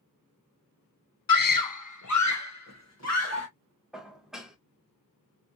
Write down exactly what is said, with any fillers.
(no speech)